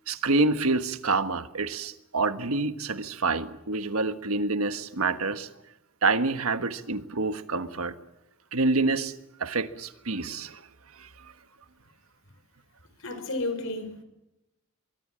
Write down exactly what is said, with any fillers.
Screen feels calmer. It's oddly satisfying. Visual cleanliness matters. Tiny habits improve comfort. Cleanliness affects peace. Absolutely.